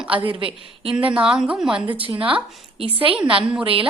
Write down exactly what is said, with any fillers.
அதிர்வே. இந்த நான்கும் வந்துச்சுன்னா இசை நன்முறையில